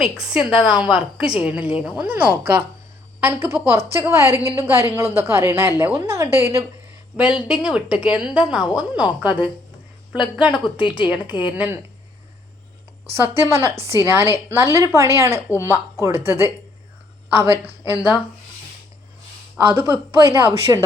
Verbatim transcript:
Mixie എന്താ നാം work ചെയ്യണില്ലേനു ഒന്ന് നോക്കാം. എനിക്കിപ്പോൾ കുറച്ചൊക്കെ വയറിങ്ങിൻ്റെ കാര്യങ്ങളും ഇതൊക്കെ അറിയണമല്ലേ. ഒന്ന് കണ്ട് ഇതിന് വെൽഡിങ് വിട്ടേക്ക് എന്താന്നാവോ ഒന്ന് നോക്കാത്. പ്ലഗാണ് കുത്തിയിട്ട് ചെയ്യണം കയറിനെന്ന്. സത്യം പറഞ്ഞാൽ സിനാന് നല്ലൊരു പണിയാണ് ഉമ്മ കൊടുത്തത്. അവൻ എന്താ അതിപ്പോൾ ഇപ്പോൾ അതിൻ്റെ ആവശ്യമുണ്ടോ?